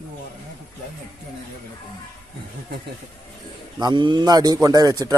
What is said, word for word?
നന്നാടി കൊണ്ടുപോയി വെച്ചിട്ട്